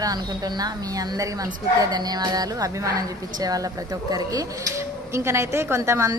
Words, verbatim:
అనుకుంటున్నా. మీ అందరికీ మనస్ఫూర్తిగా ధన్యవాదాలు, అభిమానం చూపించే వాళ్ళ ప్రతి ఒక్కరికి. ఇంకనైతే కొంతమంది